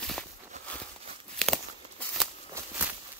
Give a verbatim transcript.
(no speech)